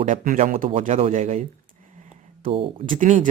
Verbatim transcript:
Depth में जाऊँगा तो बहुत ज़्यादा हो जाएगा ये। तो जितनी